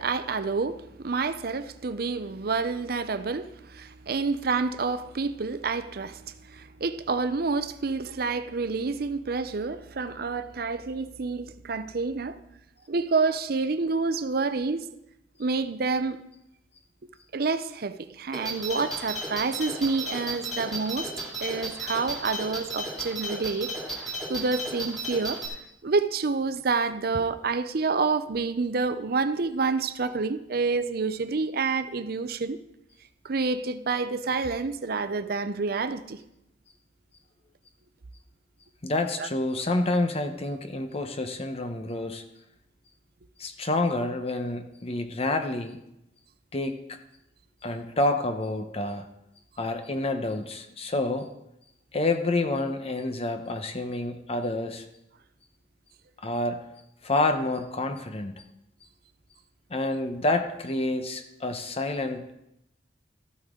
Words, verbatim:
I allow myself to be vulnerable in front of people I trust. It almost feels like releasing pressure from a tightly sealed container because sharing those worries make them less heavy. And what surprises me is the most is how others often relate to the same fear, which shows that the idea of being the only one struggling is usually an illusion created by the silence rather than reality. That's true. Sometimes I think imposter syndrome grows stronger when we rarely take and talk about uh, our inner doubts. So everyone ends up assuming others are far more confident, and that creates a silent